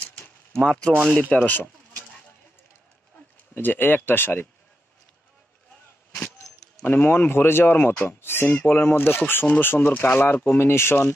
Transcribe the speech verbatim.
মাত্র অনলি তেরোশো। এই যে এই একটা শাড়ি, মানে মন ভরে যাওয়ার মতো, সিম্পলের মধ্যে খুব সুন্দর সুন্দর কালার কম্বিনেশন,